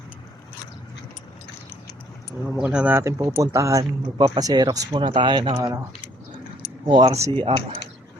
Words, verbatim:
Ano muna natin pupuntahan, magpapaserox muna tayo ng ano, O R C R.